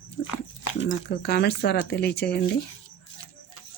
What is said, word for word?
నాకు కామెంట్స్ ద్వారా తెలియచేయండి.